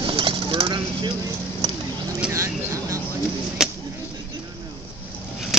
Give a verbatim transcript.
Bird on the chili. I mean, I, I'm not